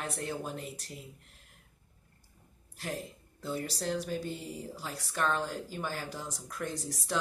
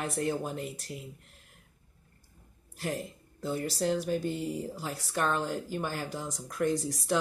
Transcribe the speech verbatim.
Isaiah one eighteen. Hey, though your sins may be like scarlet, you might have done some crazy stuff.